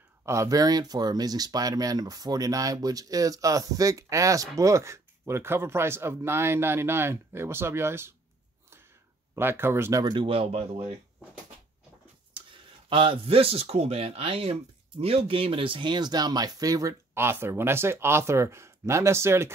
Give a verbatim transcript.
uh, variant for Amazing Spider-Man number forty-nine, which is a thick-ass book with a cover price of nine ninety-nine. Hey, what's up, guys? Black covers never do well, by the way. Uh, this is cool, man. I am... Neil Gaiman is hands down my favorite author. When I say author, not necessarily